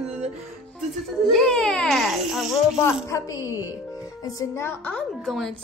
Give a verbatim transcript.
Yeah, a robot puppy. And so now I'm going